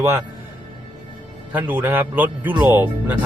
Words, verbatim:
ว่าท่านดูนะครับรถยุโรปนะครับ